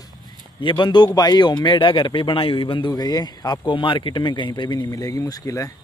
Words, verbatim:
ये बंदूक भाई होममेड है, घर पे बनाई हुई बंदूक है ये, आपको मार्केट में कहीं पे भी नहीं मिलेगी, मुश्किल है।